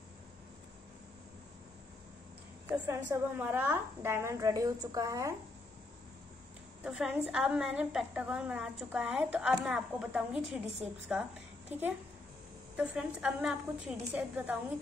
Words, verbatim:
तो फ्रेंड्स अब हमारा डायमंड रेडी हो चुका है। तो फ्रेंड्स अब मैंने पेंटागन बना चुका है, तो अब मैं आपको बताऊंगी थ्री डी शेप्स का, ठीक है। तो फ्रेंड्स अब मैं आपको थ्री डी शेप बताऊंगी।